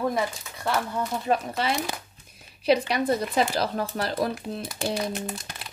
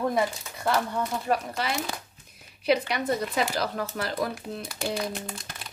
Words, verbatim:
hundert Gramm Haferflocken rein. Ich werde das ganze Rezept auch nochmal unten in